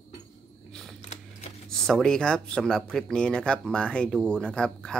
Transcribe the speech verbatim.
สวัสดีครับสำหรับคลิปนี้นะครับมาให้ดูนะครับ